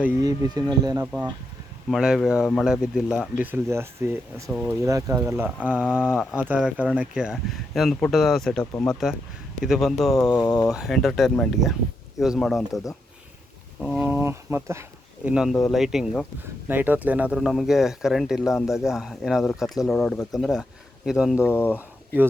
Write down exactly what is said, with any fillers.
ಈ ಬಿಸಿಲಿನಲ್ಲಿ ಏನಪ್ಪ ಮಳೆ ಮಳೆ ಬಿದ್ದಿಲ್ಲ, ಬಿಸಿಲು ಜಾಸ್ತಿ, ಸೊ ಇರೋಕ್ಕಾಗಲ್ಲ. ಆ ಥರ ಕಾರಣಕ್ಕೆ ಇದೊಂದು ಪುಟ್ಟದ ಸೆಟಪ್. ಮತ್ತು ಇದು ಬಂದು ಎಂಟರ್ಟೈನ್ಮೆಂಟ್ಗೆ ಯೂಸ್ ಮಾಡೋವಂಥದ್ದು. ಮತ್ತು ಇನ್ನೊಂದು ಲೈಟಿಂಗು, ನೈಟ್ ಹೊತ್ತು ಏನಾದರೂ ನಮಗೆ ಕರೆಂಟ್ ಇಲ್ಲ ಅಂದಾಗ ಏನಾದರೂ ಕತ್ಲಲ್ಲಿ ಓಡಾಡಬೇಕಂದ್ರೆ ಇದೊಂದು ಯೂಸ್